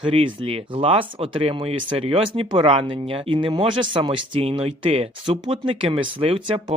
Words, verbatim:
Грізлі. Глаз отримує серйозні поранення і не може самостійно йти. Супутники мисливця